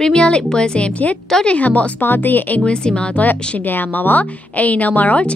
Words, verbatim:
Premier League ပွဲစဉ်ဖြစ် Tottenham Hotspur ရဲ့အင်္ဂွင်းစီမှာတော့ရှင်ပြရမှာပါ။အဲဒီနောက်မှာတော့